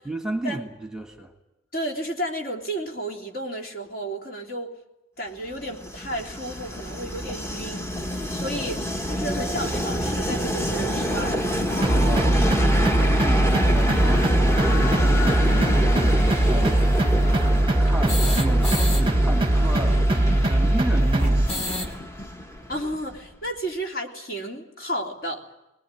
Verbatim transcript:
晕三 D 嘛，这就是。对，就是在那种镜头移动的时候，我可能就感觉有点不太舒服，可能会有点晕，所以就是很想尝试那种实体吧。看电脑看歌，能人目。哦，那其实还挺好的。